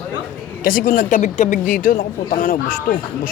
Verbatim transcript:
Kasi kung nagkabig-kabig dito, naku putang ano, busto.